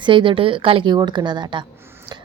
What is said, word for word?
ചെയ്തിട്ട് കലക്കി കൊടുക്കുന്നതാട്ടാ.